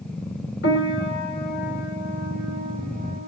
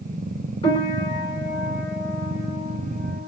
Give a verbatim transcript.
(no speech)